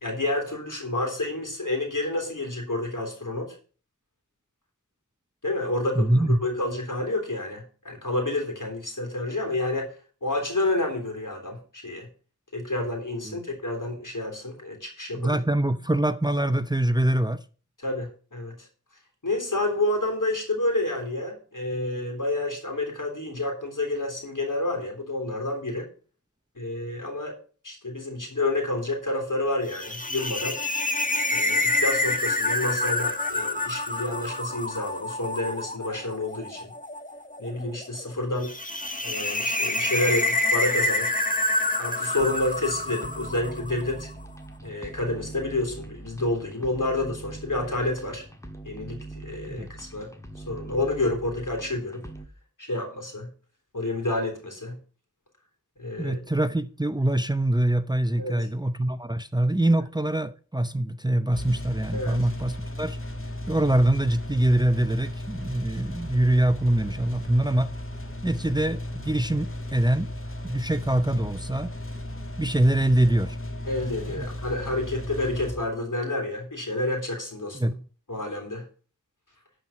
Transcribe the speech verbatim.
Ya diğer türlü düşün. Mars'a inmişsin. E geri nasıl gelecek oradaki astronot? Değil mi? Orada Hı hı. ömür boyu kalacak hali yok yani. Yani kalabilirdi kendi kişisel tercih ama yani o açıdan önemli görüyor adam şeyi. Tekrardan insin, tekrardan şey yapsın, e, çıkış yapabilsin. Zaten bu fırlatmalarda tecrübeleri var. Tabii, evet. Neyse abi bu adam da işte böyle yani ya. Ee, bayağı işte Amerika deyince aklımıza gelen simgeler var ya. Bu da onlardan biri. Ee, ama işte bizim için de örnek alınacak tarafları var yani. Yılmadan e, iflas noktasında NASA'yla e, işbirliği anlaşması imzaladı. Son denemesinde başarılı olduğu için. Ne bileyim işte sıfırdan e, işte bir şeyler yapıp para kazanıp artık sorunları tespit edip özellikle devlet e, kademesinde biliyorsun bizde olduğu gibi onlarda da sonuçta bir atalet var. Yenilik e, kısmı sorunlu. Onu görüp oradaki açığı görüp şey yapması, oraya müdahale etmesi. E, Evet, trafikti, ulaşımdı, yapay evet, zekaydı, otonom araçlardı. İyi noktalara basm te- basmışlar yani evet, parmak basmışlar. Ve oralardan da ciddi gelir elde ederek e, yürü ya kulum demiş Allah bundan ama neticede girişim eden düşe kalka da olsa bir şeyler elde ediyor. elde ediyor. Hani harekette bereket vardır derler ya. Bir şeyler yapacaksın Evet. dostum bu alemde.